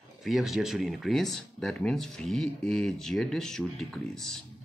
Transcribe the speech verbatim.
V X Z should increase. That means V A Z should decrease.